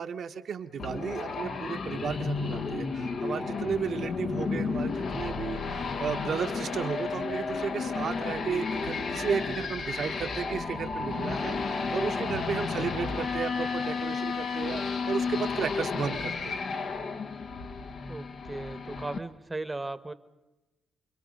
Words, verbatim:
हमारे में ऐसा है कि हम दिवाली अपने पूरे परिवार के साथ मनाते हैं। हमारे जितने भी रिलेटिव हो गए, हमारे जितने भी अ, ब्रदर सिस्टर हो गए, तो हम एक-दूसरे के साथ रह के एक घर किसी एक के घर पे हम डिसाइड करते हैं कि इसके घर पे मिलना है और उसके घर पे हम सेलिब्रेट करते हैं, प्रॉपर डेकोरेशन करते हैं और उसके बाद क्रैकर्स बर्न करते हैं। ओके, तो काफ़ी सही लगा आपको